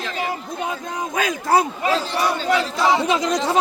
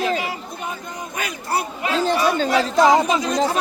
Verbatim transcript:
Welcome.